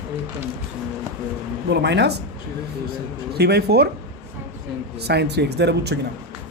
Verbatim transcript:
বলো minus three by four sine three x দ্বারা বুঝছো কিনা?